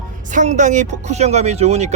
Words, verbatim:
상당히 쿠션감이 좋으니까